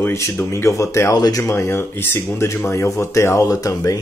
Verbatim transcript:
noite, domingo eu vou ter aula de manhã e segunda de manhã eu vou ter aula também.